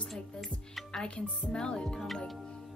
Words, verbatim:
like this, and I can smell it, and I'm like,